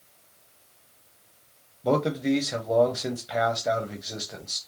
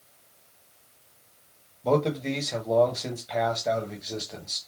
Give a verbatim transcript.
Both of these have long since passed out of existence.